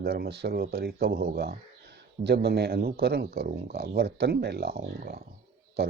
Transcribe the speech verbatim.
धर्म सर्वोपरि कब होगा? जब मैं अनुकरण करूंगा, वर्तन में लाऊंगा। पर